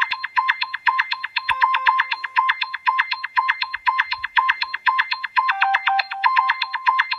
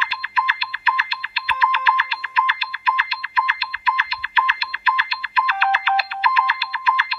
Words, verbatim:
(no speech)